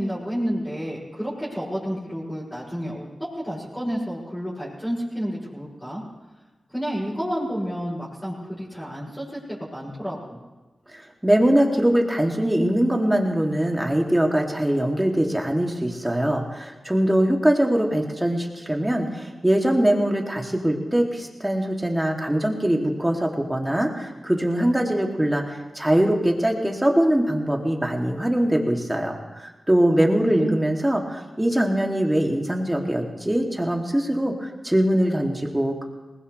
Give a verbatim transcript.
된다고 했는데 그렇게 적어둔 기록을 나중에 어떻게 다시 꺼내서 글로 발전시키는 게 좋을까? 그냥 읽어만 보면 막상 글이 잘 안 써질 때가 많더라고. 메모나 기록을 단순히 읽는 것만으로는 아이디어가 잘 연결되지 않을 수 있어요. 좀 더 효과적으로 발전시키려면 예전 메모를 다시 볼 때 비슷한 소재나 감정끼리 묶어서 보거나 그중 한 가지를 골라 자유롭게 짧게 써보는 방법이 많이 활용되고 있어요. 또 메모를 읽으면서 이 장면이 왜 인상적이었지?처럼 스스로 질문을 던지고